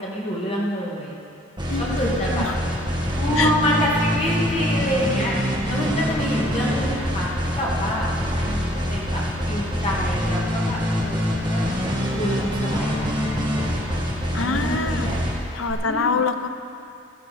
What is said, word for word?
จะไม่รู้เรื่องเลยก็คือจะแบบมาจากชีวิตจริงอะไรอย่างเงี้ยแล้วมันก็จะมีเรื่องนึงนะคะที่แบบว่าเป็นแบบอินใจแล้วก็แบบคุยสมัยอ่าพอจะเล่าแล้วก็